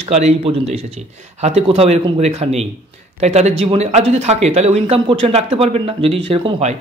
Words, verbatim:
পরিষ্কার এই পর্যন্ত এসেছে, হাতে কোথাও এরকম রেখা নেই। তাই তাদের জীবনে আর যদি থাকে তাহলে ও ইনকাম করছেন, রাখতে পারবেন না। যদি সেরকম হয়